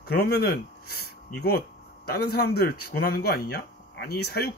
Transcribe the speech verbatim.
그러면은 이거 다른 사람들 죽어나는 거 아니냐? 아니 사육